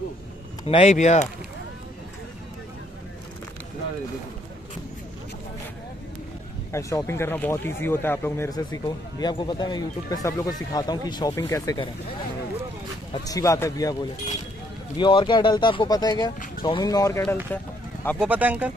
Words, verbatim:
नहीं भैया शॉपिंग करना बहुत इजी होता है, आप लोग मेरे से सीखो। भैया आपको पता है मैं यूट्यूब पे सब लोगों को सिखाता हूँ कि शॉपिंग कैसे करें। अच्छी बात है भैया बोले। भैया और क्या डलता है आपको पता है क्या? चाउमीन में और क्या डलता है आपको पता है अंकल?